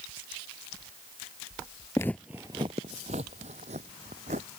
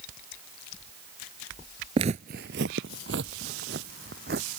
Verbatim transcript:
(no speech)